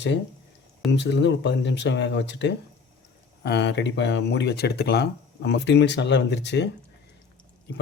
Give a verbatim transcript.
வச்சு நிமிஷத்துலேருந்து ஒரு பதினஞ்சு நிமிஷம் வேக வச்சுட்டு ரெடி ப மூடி வச்சு எடுத்துக்கலாம். நம்ம ஃபிஃப்டீன் மினிட்ஸ் நல்லா வந்துருச்சு.